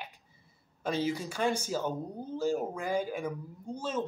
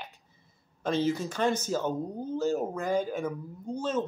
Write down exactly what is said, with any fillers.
I mean, you can kind of see a little red and a little